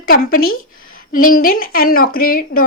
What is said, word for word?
company, LinkedIn and Naukri dot com.